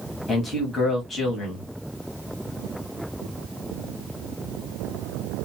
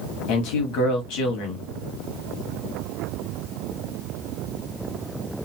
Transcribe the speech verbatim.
and two girl children.